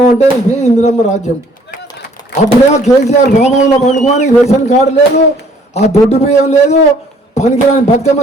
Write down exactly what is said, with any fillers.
అంటే ఇది ఇందిరమ్మ రాజ్యం. అప్పుడే కేసీఆర్ ఫామ్ హౌస్లో పండుకొని రేషన్ కార్డు లేదు, ఆ దొడ్డు బియ్యం లేదు, పనికిరాని బతుకమ్మ